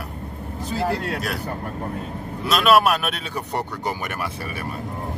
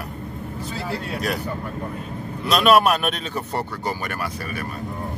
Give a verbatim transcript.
Sweetie? Yes. No, no, man, not the little fuckery gum where them a sell them, man.